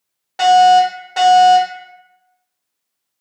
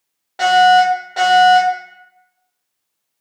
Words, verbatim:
(no speech)